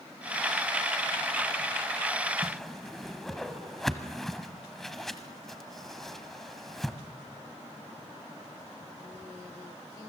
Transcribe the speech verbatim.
(no speech)